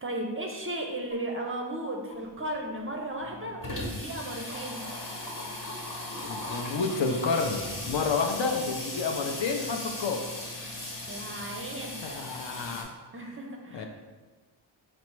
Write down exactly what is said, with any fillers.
طيب ايه الشيء اللي بيبقى موجود في القرن مرة واحدة وفيها مرتين؟ موجود في القرن مرة واحدة وفيها مرتين حرف القاف.